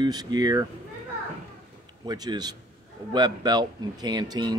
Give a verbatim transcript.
Goose gear, which is a web belt and canteen.